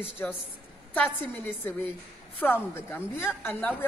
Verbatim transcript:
It's just thirty minutes away from the Gambia, and now we're